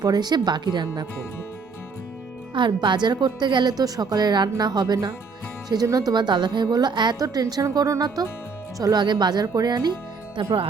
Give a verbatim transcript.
পরে এসে বাকি রান্না করব। আর বাজার করতে গেলে তো সকালে রান্না হবে না, সেজন্য তোমার দাদাভাই বললো এত টেনশন করো না তো, চলো আগে বাজার করে আনি, তারপর